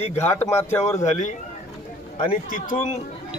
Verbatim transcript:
ती घाट माथ्यावर झाली आणि तिथून